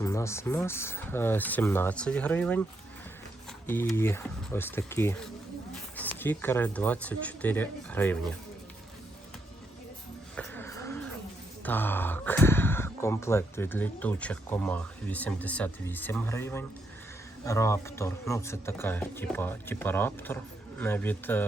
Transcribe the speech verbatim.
У нас у нас сімнадцять гривень. І ось такі стікери двадцять чотири гривні. Так, комплект від літучих комах вісімдесят вісім гривень. Раптор, ну це така, типа, типа Раптор від